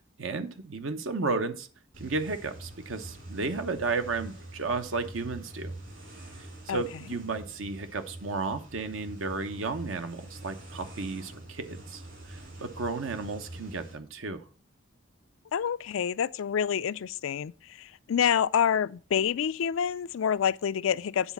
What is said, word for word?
And even some rodents can get hiccups because they have a diaphragm just like humans do. So Okay. you might see hiccups more often in very young animals like puppies or kids, but grown animals can get them too. Oh, okay, that's really interesting. Now, are baby humans more likely to get hiccups